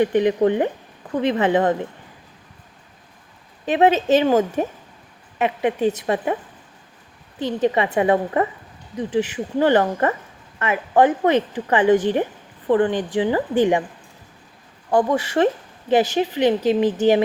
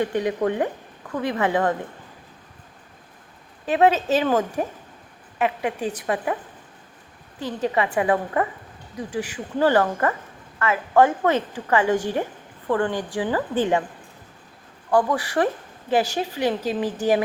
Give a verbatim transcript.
তেলে করলে খুবই ভালো হবে। এবারে এর মধ্যে একটা তেজপাতা, তিনটে কাঁচা লঙ্কা, দুটো শুকনো লঙ্কা আর অল্প একটু কালো জিরে ফোড়নের জন্য দিলাম। অবশ্যই গ্যাসের ফ্লেমকে মিডিয়ামে